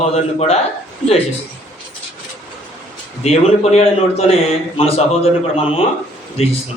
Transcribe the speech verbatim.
సహోదరుని కూడా ద్వేషిస్తాం. దేవుని కొనియాడే నోటితోనే మన సహోదరుని కూడా మనము ద్వేషిస్తున్నాం.